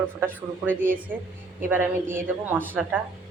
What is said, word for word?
ফোটা শুরু করে দিয়েছে। এবার আমি দিয়ে দেবো মশলাটা।